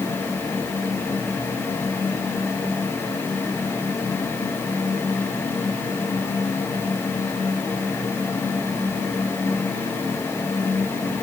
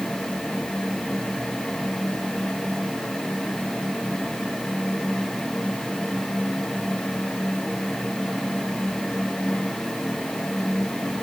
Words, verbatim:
(no speech)